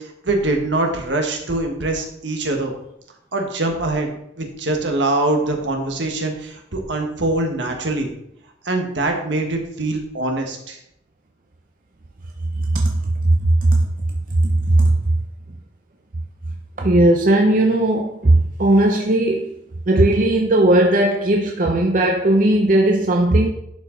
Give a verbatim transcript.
We did not rush to impress each other or jump ahead. We just allowed the conversation to unfold naturally, and that made it feel honest. Yes, and you know, honestly, really in the word that keeps coming back to me, there is something